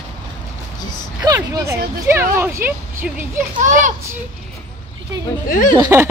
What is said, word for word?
Quand j'aurai bien mangé, je vais dire oh. Petit. Putain, il est